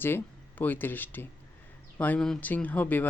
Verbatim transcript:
যে পঁয়ত্রিশটি। ময়মনসিংহ বিভাগ